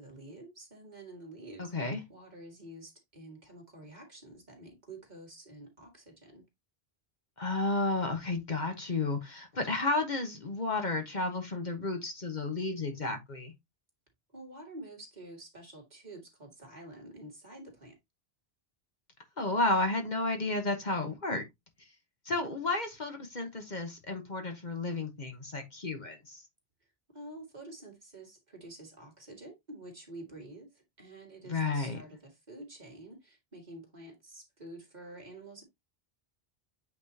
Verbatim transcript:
the leaves, and then in the leaves, Okay. water is used in chemical reactions that make glucose and oxygen. Oh, okay, got you. But how does water travel from the roots to the leaves exactly? Well, water moves through special tubes called xylem inside the plant. Oh, wow, I had no idea that's how it worked. So, why is photosynthesis important for living things like humans? Well, photosynthesis produces oxygen, which we breathe, and it is the Right. start of the food chain, making plants food for animals.